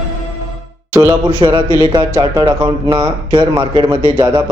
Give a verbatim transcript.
सोलापूर शहरातील एका chartered अकाउंटंटना share मार्केटमध्ये जादा